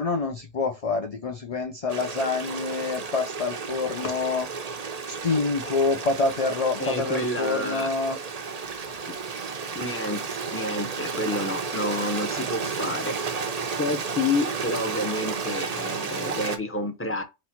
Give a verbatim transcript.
No, non si può fare, di conseguenza lasagne, pasta al forno, stinco, patate al ro- patate quella... al forno. Niente, niente, quello no, no, non si può fare. Poi sì, però ovviamente eh, devi comprare